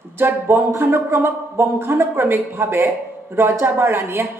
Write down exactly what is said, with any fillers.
য'ত বংশানুক্ৰমক বংশানুক্ৰমিকভাৱে ৰজা বা ৰাণীয়ে